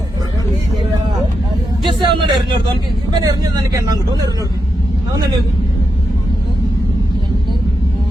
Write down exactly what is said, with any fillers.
Just ഒന്നും എറിഞ്ഞെടുത്തു. എനിക്ക് ഇവൻ എറിഞ്ഞത് എനിക്ക് എണ്ണാൻ കിട്ടും. ഒന്ന് എറിഞ്ഞെടുത്തു. അതൊന്നും